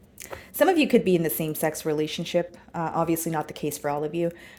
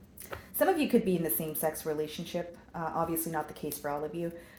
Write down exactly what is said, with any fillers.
Some of you could be in the same-sex relationship, uh, obviously not the case for all of you,